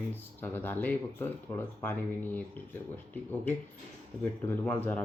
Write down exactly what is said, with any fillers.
सगळं झालं आहे, फक्त थोडंच पाणी बिणी येते त्या गोष्टी. ओके, तर भेटतो मी तुम्हाला जरा